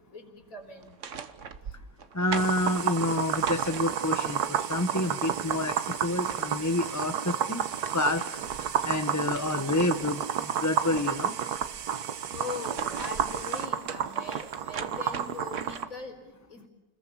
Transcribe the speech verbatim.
with the comment. Uh, you know, that's a good question. Something a bit more accessible, uh, maybe Arthur C. Clarke and uh, or Ray Br- Bradbury, you know. Oh, Bradbury, American Hustle is